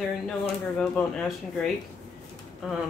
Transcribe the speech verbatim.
They're no longer available in Ash and Drake. Um,